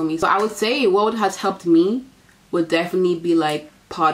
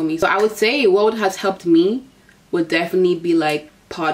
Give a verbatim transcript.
me. So I would say what would has helped me would definitely be like